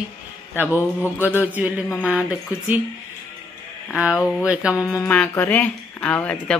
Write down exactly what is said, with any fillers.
ता बो भोग दौची बोली मो माँ देखुची आउ ए काम मो माँ करे आज